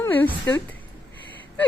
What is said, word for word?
Move, scoot.